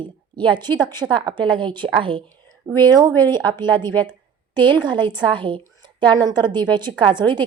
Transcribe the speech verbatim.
याची दक्षता आपल्याला घ्यायची आहे। वेळोवेळी आपल्या दिव्यात तेल घालायचं आहे। त्यानंतर दिव्याची काजळी